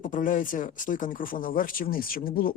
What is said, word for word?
Поправляється стойка мікрофона вверх чи вниз, щоб не було